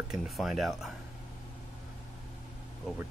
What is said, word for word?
can find out what we're